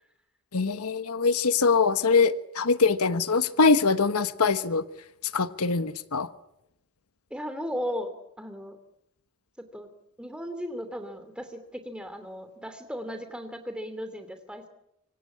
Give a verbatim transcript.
ええー、美味しそう。それ食べてみたいな。そのスパイスはどんなスパイスを使ってるんですか？いや、もう、あの、ちょっと、日本人の多分、私的には、あの、出汁と同じ感覚でインド人ってスパイス